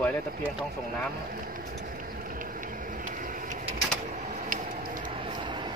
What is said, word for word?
สวยเลยตะเพียนทองส่งน้ำ